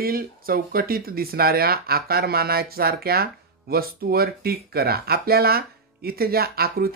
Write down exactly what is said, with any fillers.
चौकटीत दिसणाऱ्या आकारमानासारख्या वस्तूवर टिक करा। आपल्याला इथे ज्या आकृती